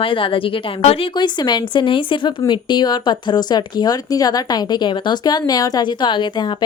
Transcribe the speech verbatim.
हमारे दादाजी के टाइम, और ये कोई सीमेंट से नहीं सिर्फ मिट्टी और पत्थरों से अटकी है और इतनी ज्यादा टाइट है क्या बताऊं। उसके बाद मैं और चाची तो आ गए थे यहाँ पे